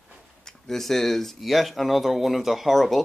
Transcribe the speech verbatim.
This is yet another one of the horrible